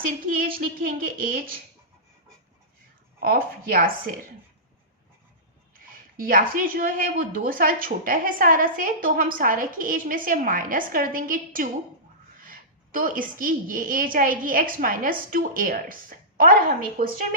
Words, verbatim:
यासिर की एज लिखेंगे, as of Yasir. Yasir जो है वो दो साल छोटा है सारा से, तो हम सारा की एज में से माइनस कर देंगे टू, तो इसकी ये एज आएगी एक्स माइनस टू ईयर्स। और हमें क्वेश्चन